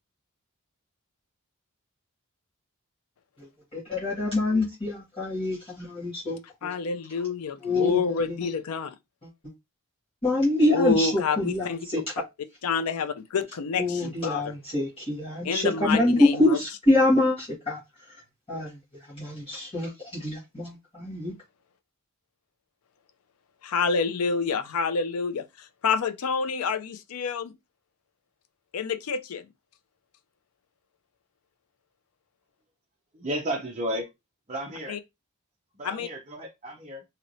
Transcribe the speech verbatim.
Hallelujah. Glory be to God. Oh God, we thank you for Prophet John to have a good connection, Father. In the mighty name of Jesus. Hallelujah. Hallelujah. Prophet Tony, are you still in the kitchen? Yes, Doctor Joy, but I'm here. I mean, but I'm I mean, here. Go ahead. I'm here.